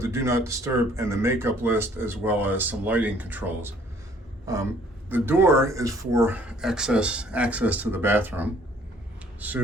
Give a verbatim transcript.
the do not disturb and the makeup list, as well as some lighting controls. Um, the door is for access, access to the bathroom.